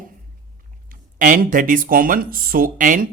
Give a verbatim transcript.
n that is common, so n